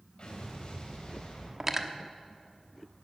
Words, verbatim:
(no speech)